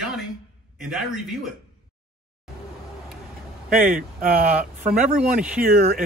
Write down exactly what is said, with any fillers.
Johnny, and I review it. Hey, uh, from everyone here